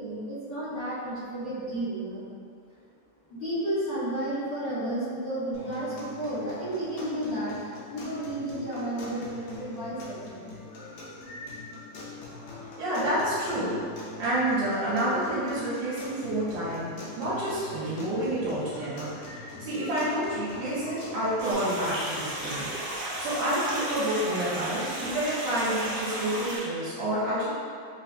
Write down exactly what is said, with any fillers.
It's not that much of a big deal, you know. People survive for hours without replies to phone. I think we can do that. We don't need to be available twenty-four by seven. Yeah, that's true. And uh, another thing is replacing phone time, not just removing it altogether. See, if I don't replace it, I'll turn back to the screen. So I keep a book nearby, even if I use new pages or I